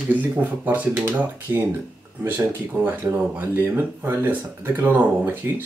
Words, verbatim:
قلت لكم في البارتي الاولى كاين مثلا كيكون واحد لو نومبر على اليمين وعلى اليسار، داك لو نومبر ما كاينش